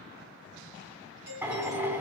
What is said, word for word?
(no speech)